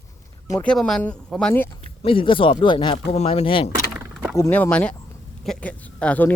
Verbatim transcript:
หมดแค่ประมาณประมาณนี้ไม่ถึงกระสอบด้วยนะครับเพราะไม้มันแห้งกลุ่มนี้ประมาณนี้แค่แค่โซนนี้